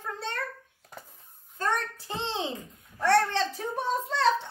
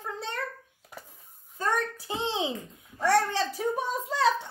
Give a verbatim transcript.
from there? thirteen. All right, we have two balls left.